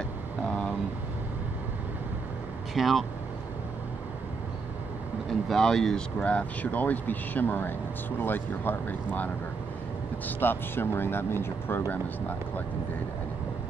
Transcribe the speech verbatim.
um, count and values graph should always be shimmering. It's sort of like your heart rate monitor. If it stops shimmering, that means your program is not collecting data anymore.